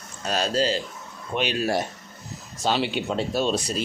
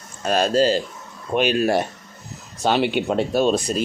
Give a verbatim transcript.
அதாவது கோயிலில் சாமிக்கு படைத்த ஒரு சிறிய